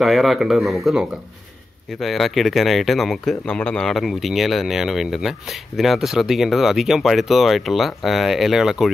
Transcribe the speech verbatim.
തയ്യാറാക്കേണ്ടത് നമുക്ക് നോക്കാം. ഇത് തയ്യാറാക്കിയെടുക്കാനായിട്ട് നമുക്ക് നമ്മുടെ നാടൻ മുരിങ്ങയില തന്നെയാണ് വേണ്ടുന്നത്. ഇതിനകത്ത് ശ്രദ്ധിക്കേണ്ടത് അധികം പഴുത്തതോ ആയിട്ടുള്ള ഇലകളൊക്കെ